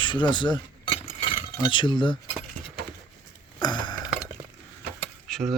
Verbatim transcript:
Şurası açıldı. Şurada